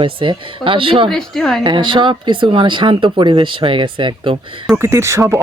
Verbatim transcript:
হয়েছে আর সব সব কিছু মানে শান্ত পরিবেশ হয়ে গেছে একদম প্রকৃতির সব